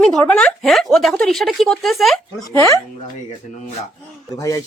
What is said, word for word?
তুমি ধরবা না? হ্যাঁ, ও দেখো তো রিকশাটা কি করতেছে। হ্যাঁ, নোংরা হয়ে গেছে, নোংরা তো ভাই।